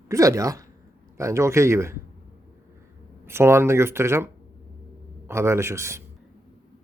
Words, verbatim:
Güzel ya. Bence okey gibi. Son halinde göstereceğim. Haberleşiriz.